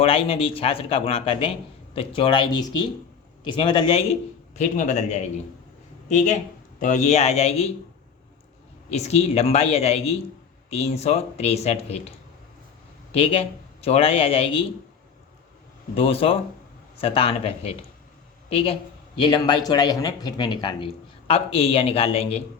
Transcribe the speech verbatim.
चौड़ाई में भी छियासठ का गुणा कर दें तो चौड़ाई भी इसकी किस में बदल जाएगी, फीट में बदल जाएगी। ठीक है, तो ये आ जाएगी, इसकी लंबाई आ जाएगी तीन सौ तिरसठ फीट। ठीक है, चौड़ाई आ जाएगी दो सौ सतानवे फीट। ठीक है, ये लंबाई चौड़ाई हमने फीट में निकाल ली। अब एरिया निकाल लेंगे।